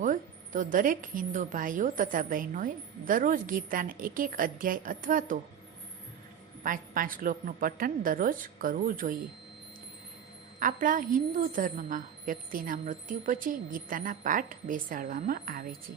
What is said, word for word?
હોય તો દરેક હિન્દુ ભાઈઓ તથા બહેનોએ દરરોજ ગીતાના એક એક અધ્યાય અથવા તો પાંચ પાંચ શ્લોકનું પઠન દરરોજ કરવું જોઈએ. આપણા હિન્દુ ધર્મમાં વ્યક્તિના મૃત્યુ પછી ગીતાના પાઠ બેસાડવામાં આવે છે.